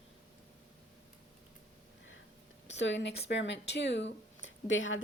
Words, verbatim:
So in experiment two, they had